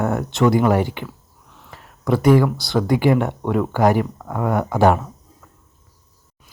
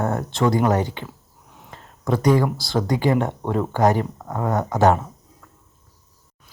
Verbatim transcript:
ചോദ്യങ്ങളായിരിക്കും. പ്രത്യേകം ശ്രദ്ധിക്കേണ്ട ഒരു കാര്യം അതാണ്.